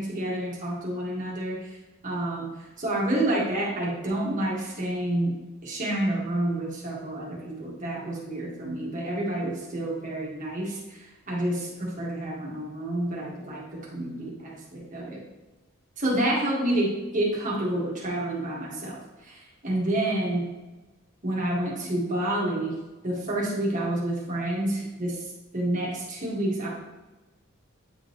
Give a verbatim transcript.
together and talk to one another. Um, so I really like that. I don't like staying sharing a room with several other people. That was weird for me, but everybody was still very nice. I just prefer to have my own room, but I like the community aspect of it. So that helped me to get comfortable with traveling by myself. And then when I went to Bali, the first week I was with friends. This the next two weeks I